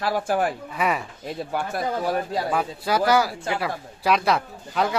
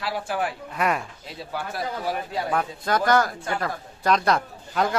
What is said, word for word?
সার বাচ্চা ভাই। হ্যাঁ এই যে বাচ্চা কোয়ালিটি আর বাচ্চাটা যেটা চার দাঁত হালকা